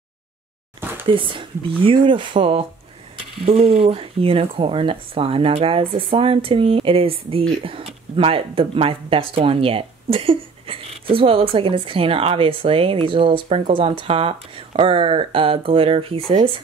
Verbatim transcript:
this beautiful blue unicorn slime. Now guys, the slime to me, it is the my the my best one yet. This is what it looks like in this container. Obviously these are little sprinkles on top, or uh, glitter pieces.